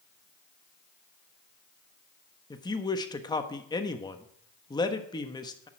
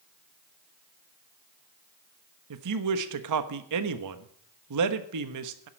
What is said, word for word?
If you wish to copy anyone, let it be Miss